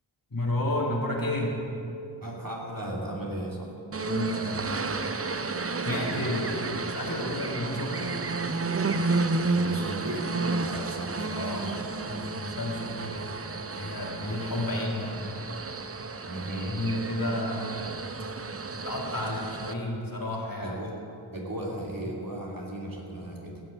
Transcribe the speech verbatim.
مروان، اخبارك ايه؟ معاك حق. لا انت عامل ايه؟ صح. الحمد لله تمام. فينك كده؟ مش عارف انت قلت لك من صبح. مشغول انت عارف صح. اه، مسلسل كده اللي هي بنت حب عيني. كانت جميلة كده، تقطع الشرايين بصراحة يعني. اجواء اجواءها ايه؟ اجواءها حزينه شكلها كده.